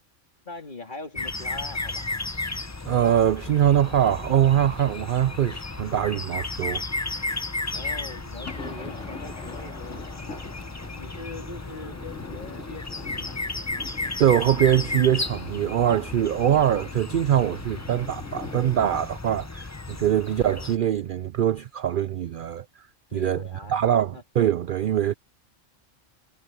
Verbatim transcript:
那你还有什么其他爱好吗？呃，平常的话，哦，我还还我还会喜欢打羽毛球。然后羽毛球我以前在国内时候也打，你是就是跟别人约场去打？对，我和别人去约场，也偶尔去，偶尔就经常我去单打吧。单打的话，我觉得比较激烈一点，你不用去考虑你的你的队友啊，搭档队友的，因为